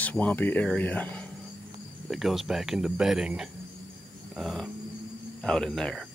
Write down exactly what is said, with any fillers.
swampy area that goes back into bedding uh, out in there.